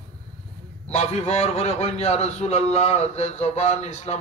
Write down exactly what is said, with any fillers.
মাফি পাওয়ার পরে কইনি ইয়া রাসূলুল্লাহ যে জবান ইসলাম